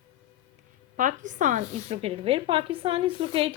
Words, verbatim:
Pakistan is located. Where Pakistan is located?